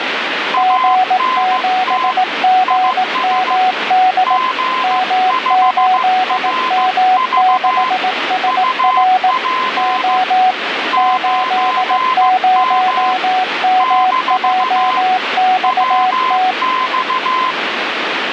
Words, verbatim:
(no speech)